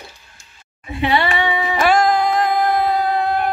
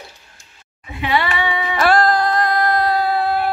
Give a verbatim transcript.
Ah.